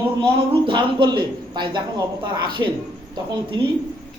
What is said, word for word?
নররূপ ধারণ করলে তাই যখন অবতার আসেন তখন তিনি